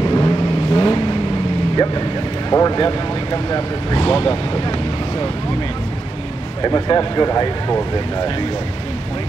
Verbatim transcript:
Yep, four definitely comes after three. Well done, sir. So we made sixteen. They must have good high schools in uh, New York.